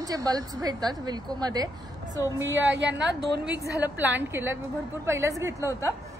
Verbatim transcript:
चे बल्ब्स भेटतात विल्को मध्ये. सो मी यांना दोन वीक झालं प्लांट केलं. मी भरपूर पहिलेच घेतलं होतं